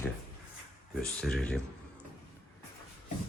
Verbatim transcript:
gösterelim.